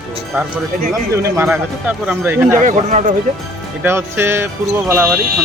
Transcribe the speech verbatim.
তারপরে শুনলাম যে উনি মারা গেছে। তারপর আমরা এখানে ঘটনাটা হয়েছে, এটা হচ্ছে পূর্ব বালাবাড়ি।